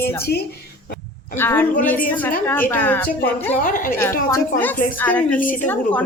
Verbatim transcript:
নিয়েছি আমি ভুল বলে দিয়েছিলাম এটা হচ্ছে কর্নফ্লাওয়ার আর এটা হচ্ছে কর্নফ্লেক্স আমি মিক্সিতে গুঁড়ো